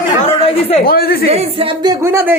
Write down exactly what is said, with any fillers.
বারোটাই দিছে বলে দিছি এই স্যাপ দিয়ে কই না দেই